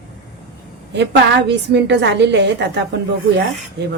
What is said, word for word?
हे पहा वीस मिनिटं झालेले आहेत. आता आपण बघूया. हे